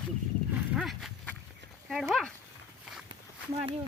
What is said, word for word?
હા હેડ હો મારી